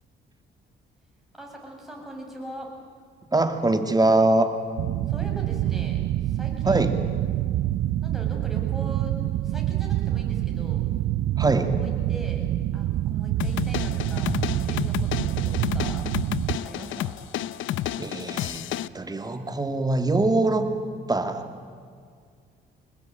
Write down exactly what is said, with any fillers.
あ、坂本さん、こんにちは。あ、こんにちは。そういえばですね、最近、はい、なんだろう、どっか旅行、最近じゃなくてもいいんですけど、はい。旅行行って、あ、ここもう一回行きたいなとか、印象に残ったところとか、ありますか？えーっと、旅行はヨーロッパ